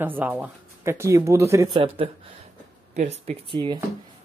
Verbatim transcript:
сказала, какие будут рецепты в перспективе.